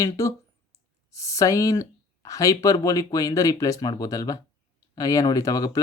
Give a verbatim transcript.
Into sine hyperbolic ವೈಯಿಂದ replace ಮಾಡ್ಬೋದಲ್ವಾ? ಏನು ಉಳಿತು ಅವಾಗ?